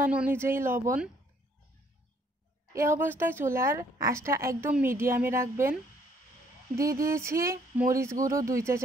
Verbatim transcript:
অনুযায়ী লবণ। এই অবস্থায় চুলার আঁচটা একদম মিডিয়ামে রাখবেন। দিয়ে দিয়েছি মরিচ গুঁড়ো দুই চা